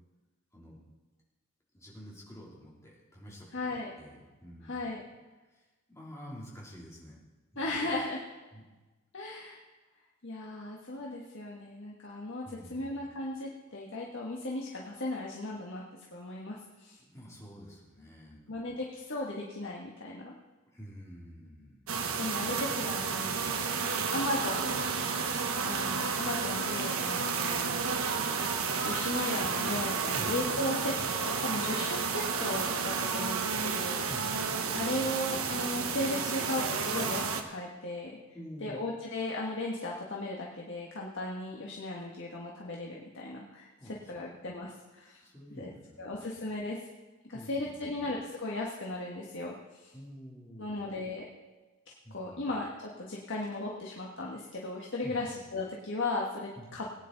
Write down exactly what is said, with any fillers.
あの、自分で作ろうと思って試したことがあっはい。て、うん。はい。まあ、難しいですね。うん。うん。いや、そうですよね。なんか、あのうん。絶妙な感じって意外とお店にしか出せない味なんだなってすごい思います。まあ、そうですよね。真似できそうでできないみたいな。うーん。でもあれですよね、アマゾンあの、アマゾンで、えっと、吉野家の、えっと、冷凍セット、多分じゅっ食セットだったと思うんですけど、うん。あれをそのセール中買うとすごい安く買えて、おで、おお。家であのレンジで温めるだけで簡単に吉野家の牛丼が食べれるみたいなセッあ、トが売ってます。それいいで、すごいおね。すすめです。なんかセール中になるとすごい安くなるんですよ。おなのお。で、結構、うん。今ちょっと実家に戻ってしまったんですけど、一人暮らししうん。てた時はそれうん。買っ